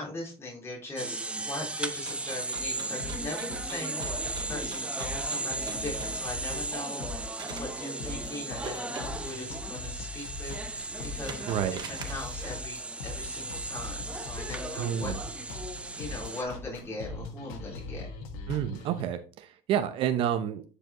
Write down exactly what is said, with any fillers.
not listening, they're judging me. What difference does serving me? Because it's never the same person. It's always somebody different. So I never know what news we read. I never know who it is we're going to speak with because we're in a Right. different house every every single time. So I never know what Mm. you know what I'm going to get or who I'm going to get. Mm, okay. Yeah, and um